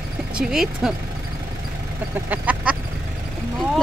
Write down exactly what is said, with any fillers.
Chivito. No.